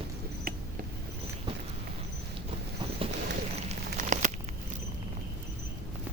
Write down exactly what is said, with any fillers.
(no speech)